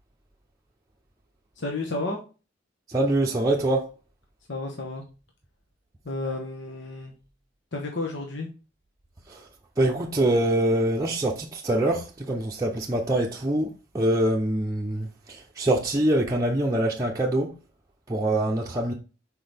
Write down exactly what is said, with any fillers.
Salut, ça va? Salut, ça va et toi? Ça va, ça va. Euh, T'as fait quoi aujourd'hui? Bah écoute, euh, là je suis sorti tout à l'heure, tu sais, comme on s'était appelé ce matin et tout. Euh, je suis sorti avec un ami, on allait acheter un cadeau pour euh, un autre ami.